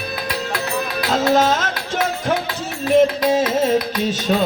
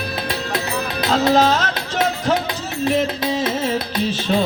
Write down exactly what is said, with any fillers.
আল্লাহ চোখ চিনলে কিশোর